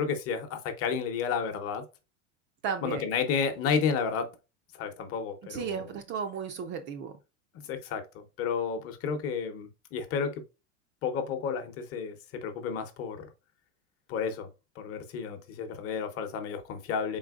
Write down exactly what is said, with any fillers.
Creo que sí, hasta que alguien le diga la verdad. Bueno, que También. nadie tiene nadie tiene la verdad, ¿sabes? Tampoco, Sí, es pero es todo muy subjetivo. es exacto. Pero, pues, creo que y espero que poco a poco la gente se se preocupe más por por eso, por ver si la noticia es verdadera o falsa, medios confiables.